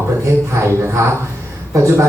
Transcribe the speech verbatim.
ประเทศไทยนะคะปัจจุบัน